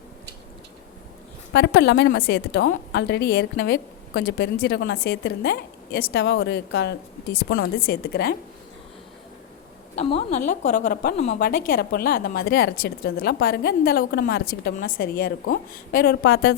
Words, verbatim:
பருப்பு எல்லாமே நம்ம சேர்த்துட்டோம். ஆல்ரெடி ஏற்கனவே கொஞ்சம் பெருஞ்சீரகம் நான் சேர்த்துருந்தேன். எக்ஸ்ட்ராவாக ஒரு கால் டீஸ்பூன் வந்து சேர்த்துக்கிறேன். நம்ம நல்லா குறை குறைப்பாக நம்ம வடைக்கு அரைப்போம்ல அந்த மாதிரி அரைச்சி எடுத்துகிட்டு வந்துடலாம். பாருங்கள், இந்த அளவுக்கு நம்ம அரைச்சிக்கிட்டோம்னா சரியாக இருக்கும். வேறு ஒரு பாத்திரத்தில்